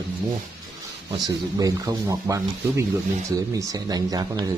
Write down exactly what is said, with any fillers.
mua. Còn sử dụng bền không hoặc bạn cứ bình luận bên dưới, mình sẽ đánh giá con này